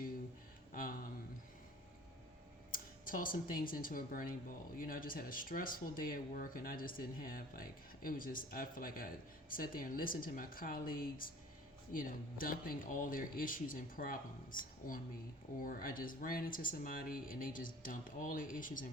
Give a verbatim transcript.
um, toss some things into a burning bowl. You know, I just had a stressful day at work, and I just didn't have, like, it was just, I feel like I sat there and listened to my colleagues, you know, dumping all their issues and problems on me. Or I just ran into somebody and they just dumped all their issues and